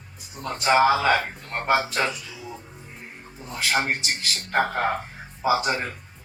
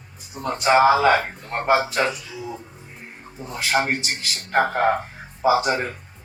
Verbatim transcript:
তোমার যা লাগে, তোমার বাচ্চার দুধ, তোমার স্বামীর চিকিৎসার টাকা, বাজারের